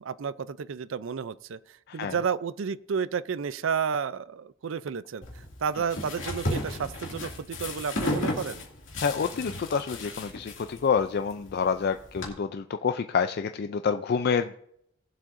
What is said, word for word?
আপনার কথা থেকে যেটা মনে হচ্ছে। কিন্তু হ্যাঁ। যারা অতিরিক্ত এটাকে নেশা করে ফেলেছেন, তাদা তাদের জন্য কি এটা স্বাস্থ্যের জন্য ক্ষতিকর বলে আপনি মনে করেন? হ্যাঁ, অতিরিক্ত তো আসলে যেকোনো কিছুই ক্ষতিকর। যেমন ধরা যাক কেউ যদি অতিরিক্ত কফি খায় সেক্ষেত্রে কিন্তু তার ঘুমের